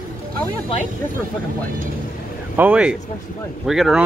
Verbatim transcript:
Are we a bike? Yes, we're a fucking bike. Oh wait, we got our own.